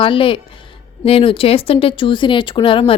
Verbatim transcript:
వాళ్ళే నేను చేస్తుంటే చూసి నేర్చుకున్నారో మరి